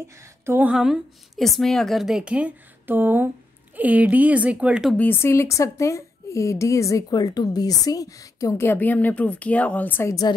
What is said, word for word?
तो हम इसमें अगर देखें तो A D is equal to B C लिख सकते हैं, A D is equal to B C, क्योंकि अभी हमने प्रूव किया ऑल साइड्स आर